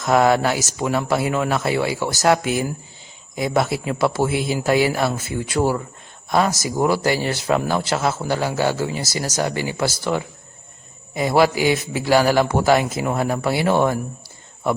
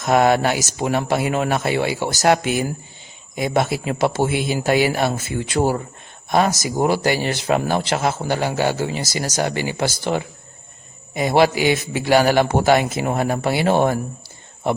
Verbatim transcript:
uh, nais po ng Panginoon na kayo ay kausapin, eh bakit nyo pa po hihintayin ang future? Ah, siguro ten years from now, tsaka ko na lang gagawin yung sinasabi ni Pastor. Eh what if bigla na lang po tayong kinuha ng Panginoon?